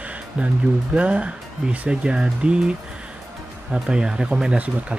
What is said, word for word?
dan juga bisa jadi apa ya rekomendasi buat kalian.